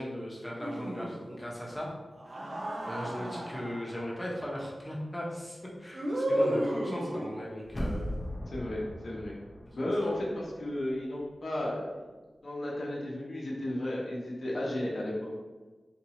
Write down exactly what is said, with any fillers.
de se faire de l'argent grâce à ça. Euh, je me dis que j'aimerais pas être à leur place. Parce que là, on a trop de chance en vrai. Donc, euh, C'est vrai, c'est vrai. Ben, eux, en fait, parce que ils n'ont pas. Quand Internet est venu, ils étaient vrais, ils étaient âgés à l'époque.